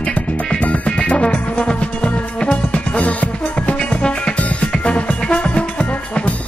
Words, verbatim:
(no speech)